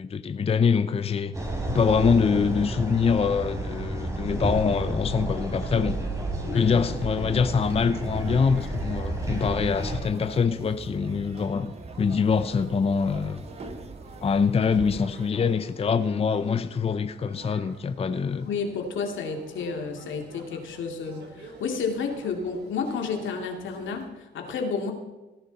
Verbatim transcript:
de début d'année, donc euh, j'ai pas vraiment de, de souvenirs euh, de, de mes parents euh, ensemble, quoi. Donc après, bon, je veux dire, on va dire c'est un mal pour un bien, parce que bon, euh, comparé à certaines personnes, tu vois, qui ont eu genre le divorce pendant euh, à une période où ils s'en souviennent, et cetera. Bon, moi, au moins, j'ai toujours vécu comme ça, donc il n'y a pas de... Oui, pour toi, ça a été, euh, ça a été quelque chose... Euh... Oui, c'est vrai que, bon, moi, quand j'étais à l'internat, après, bon, moi,